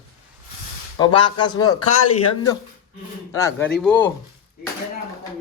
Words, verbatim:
બાકસ ખાલી સમજો ગરીબો